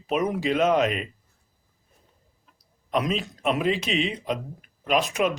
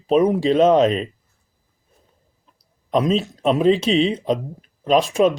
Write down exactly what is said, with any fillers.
पळून गेला आहे. अमेरिकी राष्ट्राध्यक्ष